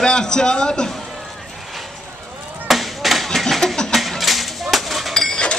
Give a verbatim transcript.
Bathtub.